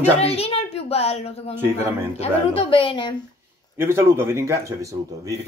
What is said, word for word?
Fiorellino è il più bello, secondo sì, me. Sì, veramente. È bello. Venuto bene. Io vi saluto, vi ringrazio, cioè vi saluto, vi